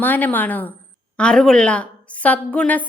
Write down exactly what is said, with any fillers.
മാനമാണ്. അറിവുള്ള സദ്ഗുണ